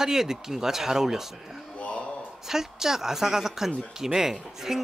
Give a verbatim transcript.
파리의 느낌과 잘 어울렸습니다. 살짝 아삭아삭한 느낌의 생